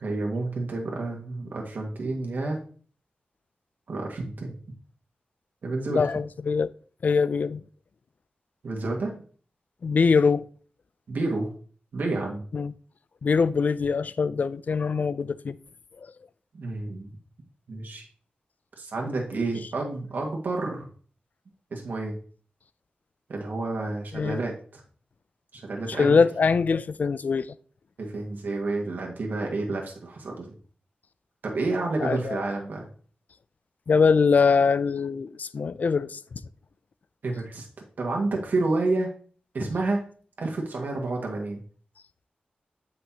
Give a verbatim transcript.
هي ممكن تبقى الأرجنتين يا الأرجنتين يا لا فنزويلا. خلاص، هي هي بيرو. فنزويلا. بيرو. بيرو. ليه يا عم؟ مم. بيرو بوليفيا أشهر دولتين هم موجودة فيه. مم. ماشي. بس عندك إيه أك- أكبر اسمه إيه؟ اللي هو إيه شلالات شلالات شلالات أنجل أنجل في فنزويلا. في فنزويلا دي بقى إيه اللبس اللي حصل لي؟ طب إيه أعلى جبل في العالم بقى؟ جبل آه، ال- اسمه إيه؟ إيفرست. إيفرست. طب عندك في رواية اسمها ألف وتسعمية أربعة وتمانين